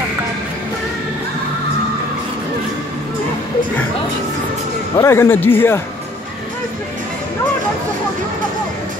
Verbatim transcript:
What are you gonna do here?